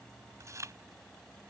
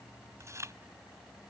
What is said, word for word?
(no speech)